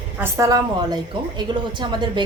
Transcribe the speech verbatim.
আসসালামু আলাইকুম। এগুলো হচ্ছে আমাদের